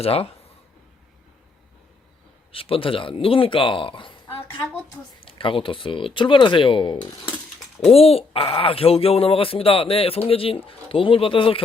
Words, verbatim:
타자. 십 번 타자 누굽니까? 아, 가고토스. 가고토스 출발하세요. 오! 아, 겨우겨우 넘어갔습니다. 네, 송여진 도움을 받아서